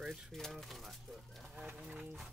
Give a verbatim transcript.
fridge for y'all. I'm not sure if I have any.